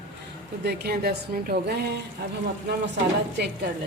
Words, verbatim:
तो देखें दस मिनट हो गए हैं। अब हम अपना मसाला चेक कर लेते हैं।